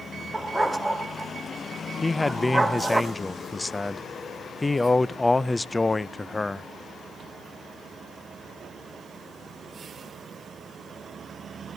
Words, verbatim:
He had been his angel, he said. He owed all his joy to her.